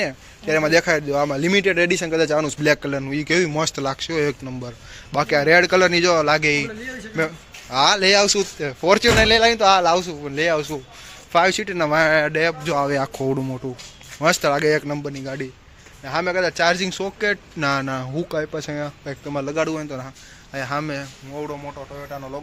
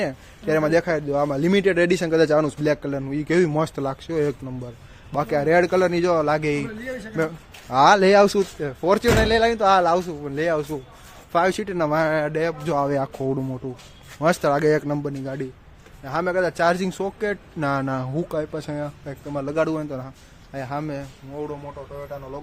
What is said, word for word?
ત્યારે એમાં દેખાડી દો. આમાં લિમિટેડ એડિશન કદાચ આનું બ્લેક કલરનું, એ કેવી મસ્ત લાગશે એક નંબર. બાકી આ રેડ કલરની જો લાગે એ હા લઈ આવશું. ફોર્ચ્યુનર લઈ લાવીને તો હા લાવશું, પણ લઈ આવશું. ફાઇવ સીટરના ડેપ જો આવે આખું ઓડું મોટું, મસ્ત લાગે એક નંબરની ગાડી. સામે કદાચ ચાર્જિંગ સોકેટ ના ના હુક આપ્યા છે અહીંયા, કંઈક તમારે લગાડવું હોય ને તો અહીંયા સામે ઓવડો મોટો ટોયોટાનો લોગો